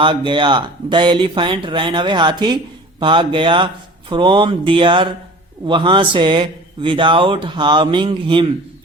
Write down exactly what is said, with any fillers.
भाग गया। The elephant ran away, हाथी भाग गया। फ्रॉम दियर, वहां से। Without harming him,